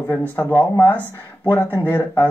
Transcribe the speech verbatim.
governo estadual, mas por atender a